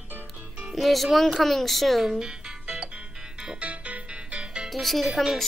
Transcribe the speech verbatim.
There's one coming soon. Do you see the coming